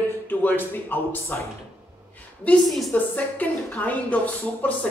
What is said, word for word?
towards the outside. This is the second kind of supersecond